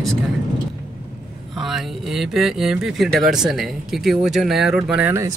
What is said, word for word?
इसका। हाँ, यहीं पे यहीं पे फिर डाइवर्सन है, क्योंकि वो जो नया रोड बनाया ना